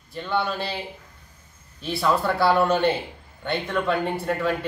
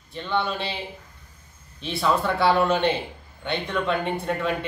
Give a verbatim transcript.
జిల్లాలోనే ఈ సంవత్సర కాలంలోనే రైతులు పండించినటువంటి